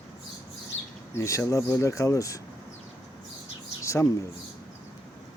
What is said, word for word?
İnşallah böyle kalır. Sanmıyorum.